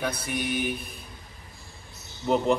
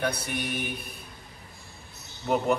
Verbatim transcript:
kasih buah-buah